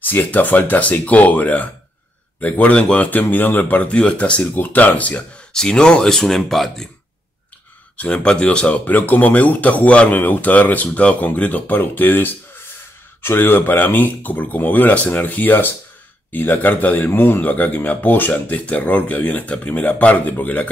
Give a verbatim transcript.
si esta falta se cobra. Recuerden cuando estén mirando el partido esta circunstancia. Si no, es un empate. Es un empate dos a dos. Pero como me gusta jugarme, me gusta dar resultados concretos para ustedes, yo le digo que para mí, como, como veo las energías y la carta del mundo acá que me apoya ante este error que había en esta primera parte, porque la